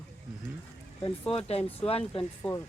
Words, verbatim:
Mm-hmm. twenty-four times one, twenty-four.